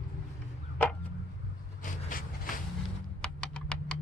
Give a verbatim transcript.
(no speech)